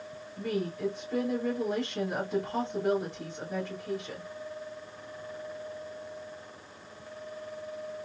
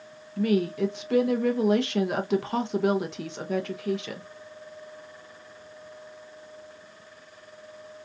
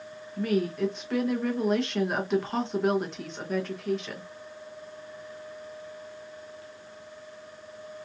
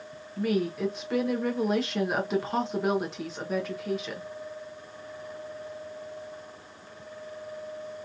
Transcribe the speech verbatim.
me, it's been a revelation of the possibilities of education.